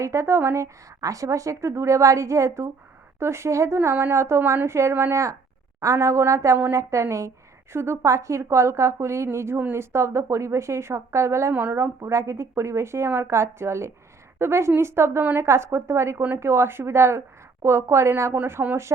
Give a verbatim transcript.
বাড়িটা তো মানে আশেপাশে একটু দূরে বাড়ি যেহেতু, তো সেহেতু না মানে অত মানুষের মানে আনাগোনা তেমন একটা নেই, শুধু পাখির কলকাকুলি, নিঝুম নিস্তব্ধ পরিবেশেই সকালবেলায় মনোরম প্রাকৃতিক পরিবেশেই আমার কাজ চলে। তো বেশ নিস্তব্ধ মানে কাজ করতে পারি, কোনো কেউ অসুবিধার করে না, কোনো সমস্যা